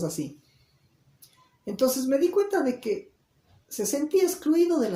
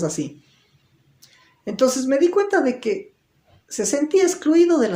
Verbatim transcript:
así. Entonces me di cuenta de que se sentía excluido de la